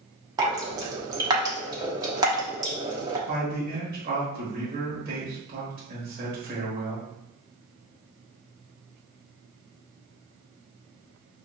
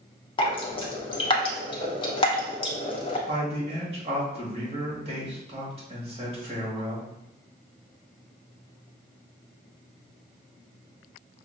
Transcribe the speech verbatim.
By the edge of the river they stopped and said farewell.